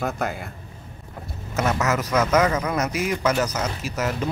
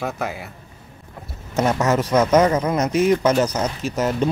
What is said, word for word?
rata ya. Kenapa harus rata? Karena nanti pada saat kita demam